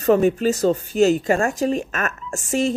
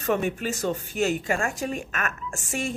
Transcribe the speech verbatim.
from a place of fear, you can actually uh, see